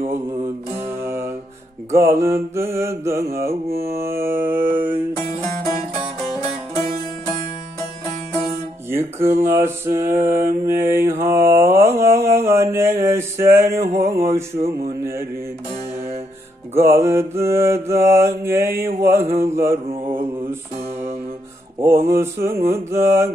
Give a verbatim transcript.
Yolda kaldı da vay, yıkılası meyhane serhoşum nerede kaldı da eyvahlar olsun, olsun da